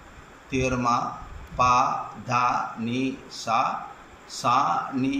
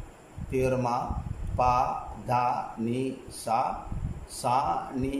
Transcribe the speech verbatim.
તેરમાં પા ધા ની સા સા ની